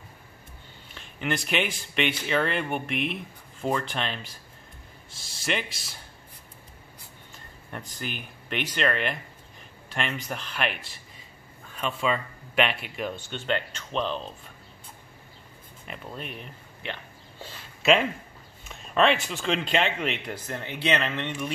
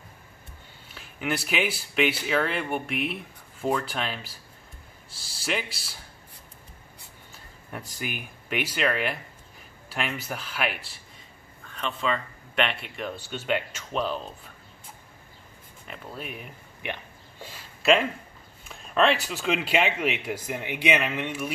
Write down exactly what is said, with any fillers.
In this case, base area will be four times six. That's the base area times the height. How far back it goes. It goes back twelve, I believe. Yeah. Okay? All right, so let's go ahead and calculate this. And again, I'm going to leave